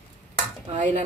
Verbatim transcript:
oil